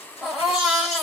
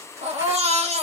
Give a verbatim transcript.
(no speech)